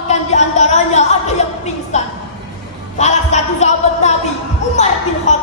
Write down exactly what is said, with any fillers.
Dan di antaranya ada yang pingsan. Salah satu sahabat Nabi, Umar bin Khattab.